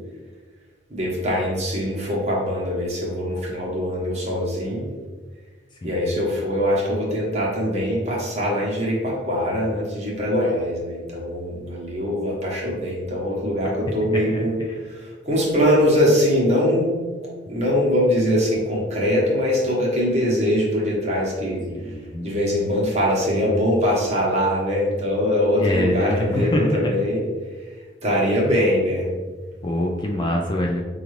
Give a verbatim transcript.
Devo estar indo, se não for com a banda, ver se eu vou no final do ano eu sozinho. E aí, se eu for, eu acho que eu vou tentar também passar lá em Jericoacoara antes de ir para Goiás, né? Então, ali eu apaixonei. Então, é outro lugar que eu estou meio com, com os planos assim, não, não vamos dizer assim concreto, mas estou com aquele desejo por detrás que de vez em quando fala, seria bom passar lá, né? Então, é outro É, lugar que eu também estaria bem, né? pô, que massa, velho.